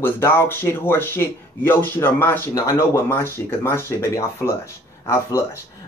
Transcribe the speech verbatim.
was dog shit, horse shit, yo shit, or my shit. No, I know what my shit, because my shit, baby, I flush. I flush.